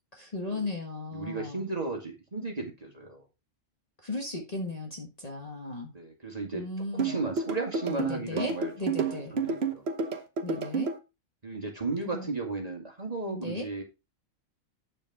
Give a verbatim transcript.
우리가 그러네요. 힘들어지 힘들게 느껴져요. 그럴 수 있겠네요 진짜. 네. 그래서 이제 쪼끔씩만 음. 소량씩만 하기를 네네네. 정말 좀 네네네. 추천드리고요. 네네. 그리고 이제 종류 같은 음. 경우에는 한국 네. 음식